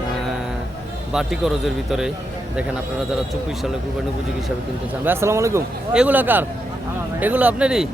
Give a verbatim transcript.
বাটি করজের ভিতরে দেখেন আপনারা যারা চব্বিশ সালে কুরবানি উপযোগী হিসাবে কিনতে চান। ভাই আসসালামু আলাইকুম, এগুলা কার? এগুলো আপনারই?